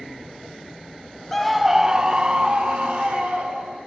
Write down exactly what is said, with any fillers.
(no speech)